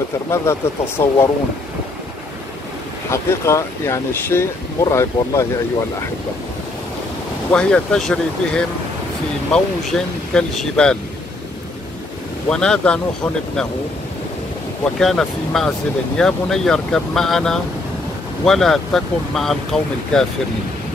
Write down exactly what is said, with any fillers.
ماذا تتصورون؟ حقيقة يعني شيء مرعب والله أيها الأحبة، وهي تجري بهم في موج كالجبال. ونادى نوح ابنه وكان في معزل: يا بني اركب معنا ولا تكن مع القوم الكافرين.